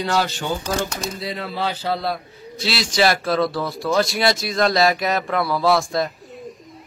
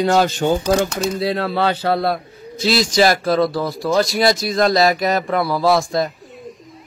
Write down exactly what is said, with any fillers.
जनाब शो करो परिंदे ना माशाल्लाह चीज चेक करो दोस्तों, अच्छियां चीज़ां लैके भरावां वास्ते